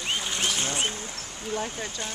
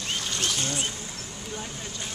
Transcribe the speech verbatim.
You like that, John?